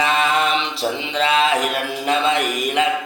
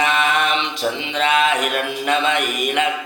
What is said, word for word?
रामचंद्राय नमः।